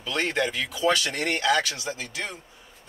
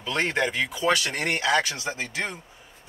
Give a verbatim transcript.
believe that if you question any actions that they do,